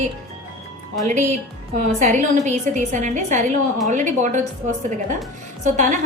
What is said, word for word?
Already శారీలో ఉన్న piece తీసానండి. శారీలో ఆల్రెడీ బార్డర్ వస్తుంది కదా, సో తన